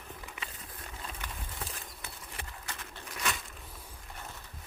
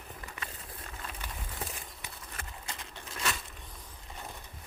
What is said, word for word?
(no speech)